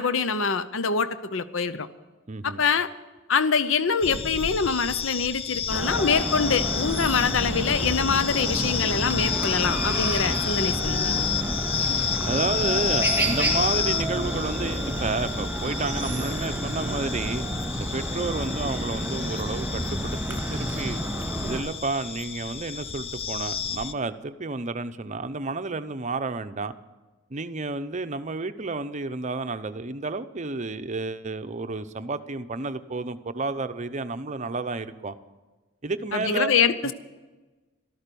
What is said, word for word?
மறுபடியும் நம்ம அந்த ஓட்டத்துக்குள்ள போயிடுறோம். அப்ப ம்ஹ்ம். அந்த எண்ணம் எப்பயுமே நம்ம மனசுல நீடிச்சிருக்கணும்னா, மேற்கொண்டு உங்க மனதளவில என்ன மாதிரி விஷயங்கள் எல்லாம் மேற்கொள்ளலாம் அப்படிங்கிற சிந்தனை சொல்லுங்க. அதாவது அந்த மாதிரி நிகழ்வுகள் வந்து இப்ப இப்ப போயிட்டாங்க. நான் முன்னாடியே சொன்ன மாதிரி, இந்த பெற்றோர் வந்து அவங்கள வந்து ஓரளவு கட்டுப்படுத்தி திருப்பி, "இது இல்லப்பா, நீங்க வந்து என்ன சொல்லிட்டு போனா, நம்ம திருப்பி வந்துர்றேன்னு சொன்னா, அந்த மனதில இருந்து மாற வேண்டாம். நீங்க வந்து நம்ம வீட்ல வந்து இருந்தா தான் நல்லது. இந்த அளவுக்கு அ ஒரு சம்பாத்தியம் பண்ணது போதும். பொருளாதார ரீதியா நம்மளும் நல்லா தான் இருக்கோம். இதுக்கு மேல." அப்படிங்கிறத எடுத்து